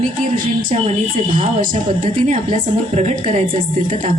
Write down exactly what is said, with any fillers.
वाल्मिकी ऋषींच्या वनीचे भाव अशा पद्धतीने आपल्या समोर प्रगट करायचे असतील तर